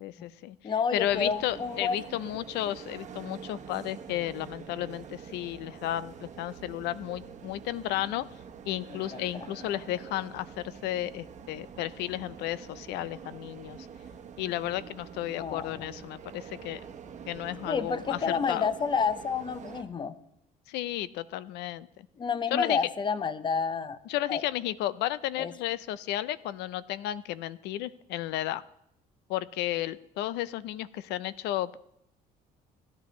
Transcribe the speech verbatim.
Sí, sí, sí. No, yo Pero he creo visto, he un, visto muchos, he visto muchos padres que lamentablemente sí les dan, les dan celular muy, muy temprano e incluso, e incluso les dejan hacerse este, perfiles en redes sociales a niños. Y la verdad que no estoy de acuerdo en no. eso. Me parece que, que no es Sí, algo porque es que la maldad acertado. se la hace a uno mismo. Sí, totalmente. Uno Yo mismo les le hace dije, la maldad. yo les dije a mis hijos, van a tener Es, redes sociales cuando no tengan que mentir en la edad, porque el- todos esos niños que se han hecho